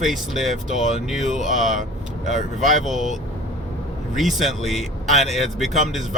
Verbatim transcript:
facelift or a new uh, uh, revival recently, and it's become this